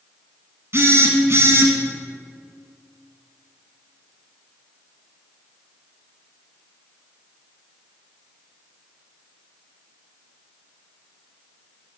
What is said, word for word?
(no speech)